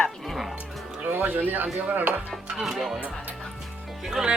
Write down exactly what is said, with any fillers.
เราว่าอยู่นี่อันเดียวกันหรอกินก็เลย